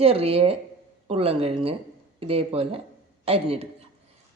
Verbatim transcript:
ചെറിയ ഉരുളൻകിഴങ്ങ് ഇതേപോലെ അരിഞ്ഞെടുക്കുക.